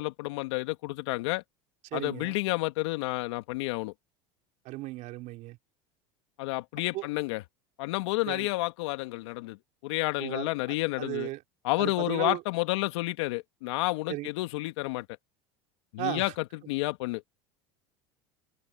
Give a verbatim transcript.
சொல்லப்படும் அந்த இத குடுத்துட்டாங்க. அத சரிங்க. பில்டிங்கா மாத்துறது நான் நான் பண்ணியே ஆவணும். அருமைங்க, அருமைங்க. அத அப்படியே அப்போ பண்ணேங்க. பண்ணம்போது சரி. நெறைய வாக்குவாதங்கள் நடந்தது. ஓ! அ உரையாடல்கள்லாம் அ நெறைய அது நடந்தது. அது அவரு ஒரு பார்த்தீங்கன்னா, வார்த்த முதல்ல சொல்லிட்டாரு. "நான் உனக்கு சரி. எதுவும் சொல்லி தர மாட்டேன். நீயா ஆ. கத்துட்டு நீயா பண்ணு."